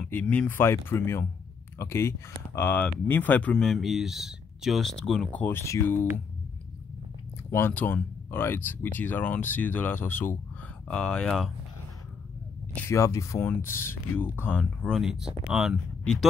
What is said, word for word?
a MemeFi Premium. Okay, uh MemeFi Premium is just going to cost you one ton, all right, which is around six dollars or so. Uh yeah, if you have the funds, you can run it. And the